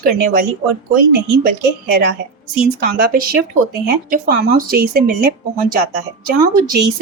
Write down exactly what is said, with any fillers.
करने वाली और कोई नहीं बल्कि हेरा है। सीन्स कांगा पे शिफ्ट होते हैं जो फार्म हाउस जेई से मिलने पहुंच जाता है, जहां वो जेई से